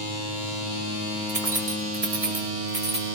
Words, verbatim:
(no speech)